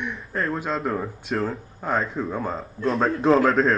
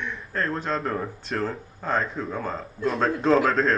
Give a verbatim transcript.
Hey, what y'all doing? Chilling? All right, cool. I'm out. Going back, going back to hell.